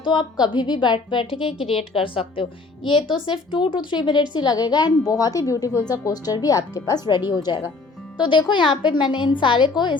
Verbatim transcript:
तो आप कभी भी बैठ बैठ के क्रिएट कर सकते हो। ये तो सिर्फ टू टू थ्री मिनट्स ही लगेगा एंड बहुत ही ब्यूटीफुल सा कोस्टर भी आपके पास रेडी हो जाएगा। तो देखो यहाँ पे मैंने इन सारे को